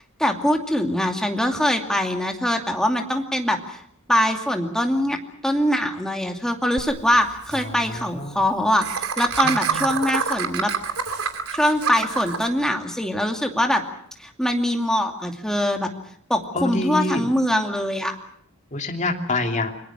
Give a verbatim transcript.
แต่พูดถึงอ่ะฉันก็เคยไปนะเธอแต่ว่ามันต้องเป็นแบบปลายฝนต้นเนี่ยต้นหนาวหน่อยอ่ะเธอเพราะรู้สึกว่าเคยไปเขาค้ออ่ะแล้วตอนแบบช่วงหน้าฝนแบบช่วงปลายฝนต้นหนาวสิเรารู้สึกว่าแบบมันมีหมอกอะเธอแบบปกคลุมโอ้ดีทั่วทั้งเมืองเลยอ่ะอุ้ยฉันอยากไปอ่ะ